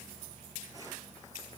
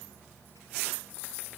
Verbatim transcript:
(no speech)